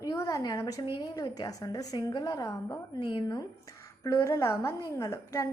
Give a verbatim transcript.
U തന്നെയാണ്, പക്ഷെ മീനിങ്ങിൽ വ്യത്യാസമുണ്ട്. സിംഗുലർ ആകുമ്പോൾ നീന്നും പ്ലൂറൽ ആകുമ്പോൾ നിങ്ങളും. രണ്ട്